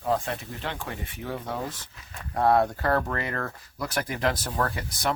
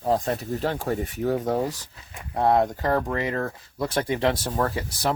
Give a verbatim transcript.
authentic. We've done quite a few of those. Uh, the carburetor looks like they've done some work at some